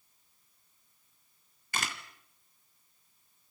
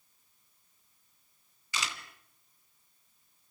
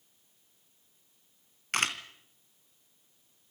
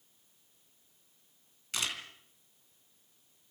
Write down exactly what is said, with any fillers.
(no speech)